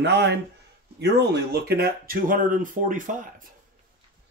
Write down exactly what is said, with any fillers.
nine, you're only looking at two hundred forty-five.